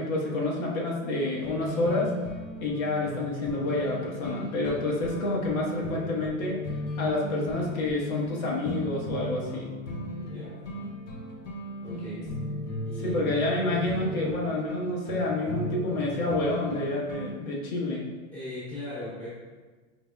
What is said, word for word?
Pues se conocen apenas de unas horas y ya le están diciendo güey a la persona, pero pues es como que más frecuentemente a las personas que son tus amigos o algo así. Ya. Yeah. Ok. Sí, porque ya me imagino que, bueno, al menos no sé, a mí un tipo me decía huevón de, de, de Chile. Eh, claro, pero